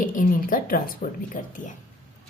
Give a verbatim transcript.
एनिन का ट्रांसपोर्ट भी करती है।